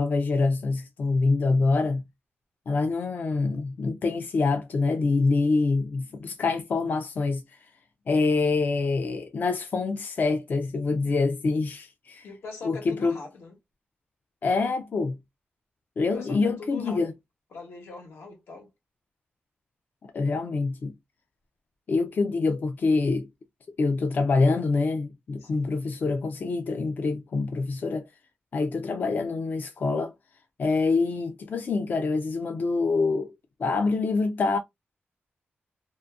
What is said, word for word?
novas gerações que estão vindo agora, elas não, não têm esse hábito, né, de ler, buscar informações é, nas fontes certas, eu vou dizer assim. E o pessoal quer Porque tudo pro... rápido, né? É, pô, O eu, pessoal e quer eu que eu tudo rápido diga, pra ler jornal e tal. realmente, eu que eu diga, porque eu tô trabalhando, né, como Sim. professora, consegui tra- emprego como professora, aí tô trabalhando numa escola, é, e tipo assim, cara, eu às vezes eu mando, abre o livro, tá?